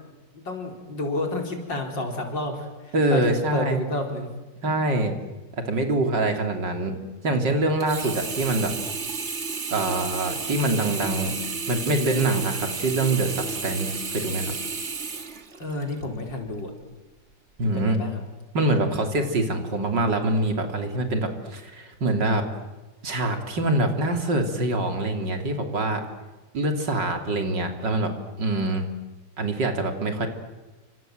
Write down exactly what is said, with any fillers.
ต้องดูต้องคิดตามสองสามรอบเออเราจะใช่เปิดดูอีกรอบหนึ่งใช่อาจจะไม่ดูอะไรขนาดนั้นอย่างเช่นเรื่องล่าสุดอะที่มันแบบเอ่อที่มันดังๆมันไม่เป็นหนังอะครับชื่อเรื่อง The Substance เคยดูไหมครับเออนี่ผมไม่ทันดูอ่ะอืเป็นมไงบ้างครับมันเหมือนแบบเขาเสียดสีสังคมมากๆแล้วมันมีแบบอะไรที่มันเป็นแบบเหมือนแบบฉากที่มันแบบน่าสยดสยองอะไรอย่างเงี้ยที่แบบว่าเลือดสาดอะไรอย่างเงี้ยแล้วมันแบบอืมอันนี้พี่อาจจะแบบไม่ค่อย